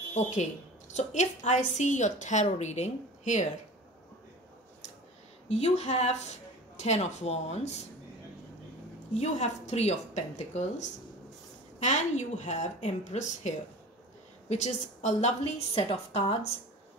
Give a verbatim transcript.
Okay, so if I see your tarot reading here, you have Ten of Wands, you have Three of Pentacles, and you have Empress here, which is a lovely set of cards